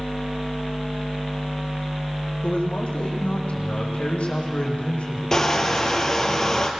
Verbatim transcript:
Who is mostly ignored, though carries out her intention.